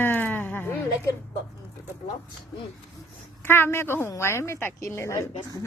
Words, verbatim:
Mm, lekker blad. Mm. ข้าวแม่ก็หุงไว้ไม่ตักกินเลยเลย